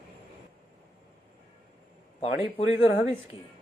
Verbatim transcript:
पाणीपुरी तर हवीच की.